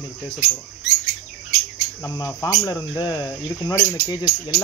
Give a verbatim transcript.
பேச போகிறோம். நம்ம ஃபார்மில் இருந்த இதுக்கு முன்னாடி இருந்த கேஜஸ் எல்லாம்